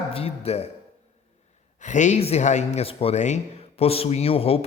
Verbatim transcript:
vida. Reis e rainhas, porém, possuíam roupas